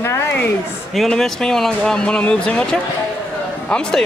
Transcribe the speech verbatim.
Nice. You gonna miss me when I um, when I move in with you? I'm staying.